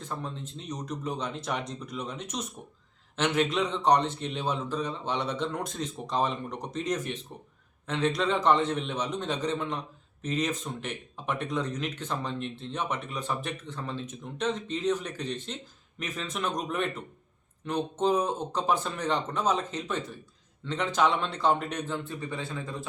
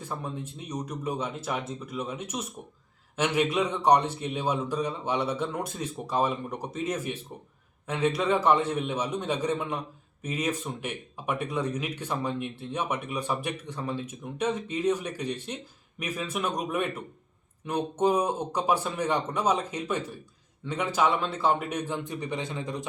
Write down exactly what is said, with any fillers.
సంబంధించింది యూట్యూబ్లో కానీ చాట్ జీపీటీలో కానీ చూసుకో. అండ్ రెగ్యులర్గా కాలేజ్కి వెళ్ళే వాళ్ళు ఉంటారు కదా, వాళ్ళ దగ్గర నోట్స్ తీసుకో, కావాలనుకుంటే ఒక పీడిఎఫ్ చేసుకో. అండ్ రెగ్యులర్గా కాలేజీ వెళ్ళే వాళ్ళు మీ దగ్గర ఏమన్నా పీడిఎఫ్స్ ఉంటే ఆ పర్టికులర్ యూనిట్కి సంబంధించింది, ఆ పర్టికులర్ సబ్జెక్ట్కి సంబంధించింది ఉంటే అది పీడిఎఫ్ లెక్క చేసి మీ ఫ్రెండ్స్ ఉన్న గ్రూప్లో పెట్టు. నువ్వు ఒక్క ఒక్క పర్సన్వే కాకుండా వాళ్ళకి హెల్ప్ అవుతుంది. ఎందుకంటే చాలామంది కాంపిటేటివ్ ఎగ్జామ్స్కి ప్రిపరేషన్ అవుతారు,